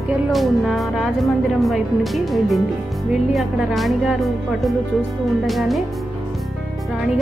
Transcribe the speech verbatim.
దగ్గరలో ఉన్న రాజమందిరం వైపునికి వెళ్ళింది. వెళ్ళి అక్కడ రాణిగారు పటులు చూస్తూ ఉండగానే రాణిగారు